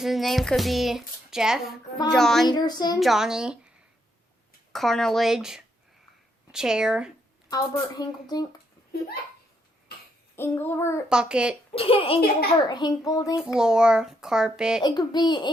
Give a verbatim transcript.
His name could be Jeff, Von John, Peterson, Johnny, Carnage, Chair, Albert Hinkledink, Engelbert, Bucket, Engelbert Hinkledink, Floor, Carpet. It could be